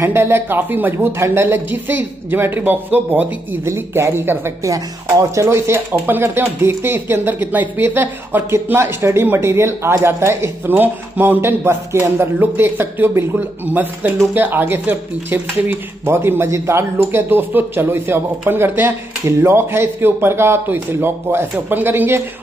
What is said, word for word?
Handle है, काफी मजबूत हैंडल है जिससे इस ज्योमेट्री बॉक्स को बहुत ही इजीली कैरी कर सकते हैं। और चलो इसे ओपन करते हैं और देखते हैं इसके अंदर कितना स्पेस है और कितना स्टडी मटेरियल आ जाता है इस स्नो माउंटेन बस के अंदर। लुक देख सकते हो, बिल्कुल मस्त लुक है, आगे से और पीछे से भी बहुत ही मजेदार लुक है दोस्तों। चलो इसे अब ओपन करते हैं। ये लॉक है इसके ऊपर का, तो इसे लॉक को ऐसे ओपन करेंगे